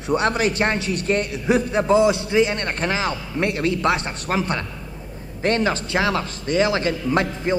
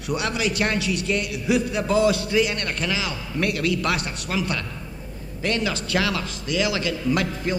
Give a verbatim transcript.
So every chance she's get, hoof the ball straight into the canal and make a wee bastard swim for it. Then there's Chalmers, the elegant midfield